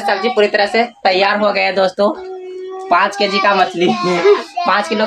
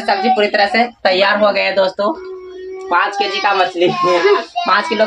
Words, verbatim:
सब्जी पूरी तरह से तैयार हो गए दोस्तों। पाँच केजी का मछली पाँच किलो